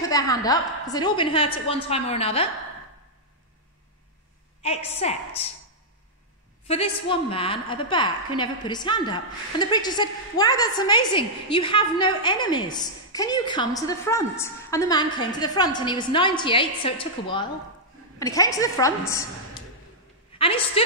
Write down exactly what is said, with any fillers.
put their hand up, because they'd all been hurt at one time or another. Except for this one man at the back who never put his hand up. And the preacher said, wow, that's amazing. You have no enemies. Can you come to the front? And the man came to the front, and he was ninety-eight, so it took a while. And he came to the front, and he stood